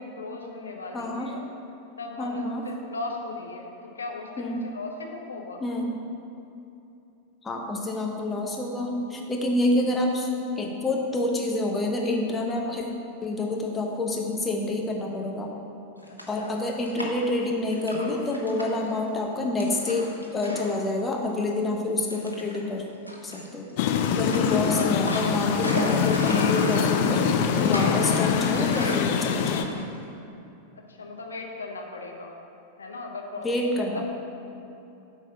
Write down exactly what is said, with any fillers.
Approach करने वाली हाँ है, तब हाँ मतलब हाँ। फिर लॉस हो रही है, तो क्या उस दिन हम्म मुझे लॉस ही बुक होगा? हम्म। हाँ, उस दिन आपको लॉस होगा। लेकिन ये कि अगर आप एक वो दो चीजें हो गई, अगर इंट्रा में आप खरीदोगे तो, तो आपको उसी दिन सेम डे ही करना पड़ेगा। और अगर इंट्राडे ट्रेडिंग नहीं करोगे तो वो वाला अमाउंट आपका नेक्स्ट डे चला जाएगा, अगले दिन आप फिर उसके ऊपर ट्रेडिंग कर सकते हो। अगर वो लॉस में है, अगर मार्केट डाउन ओपन हो गई प्रॉफिट में, तो आपका स्टॉक जो है वो प्रॉफिट में चला जाएगा। अच्छा, मतलब वेट करना पड़ेगा, है ना, अगर कुछ वेट करना।